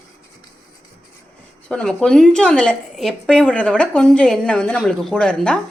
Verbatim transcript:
so நம்ம கொஞ்சம் அதில் எப்பயும் விடுறத விட கொஞ்சம் எண்ணெய் வந்து நம்மளுக்கு கூட இருந்தால்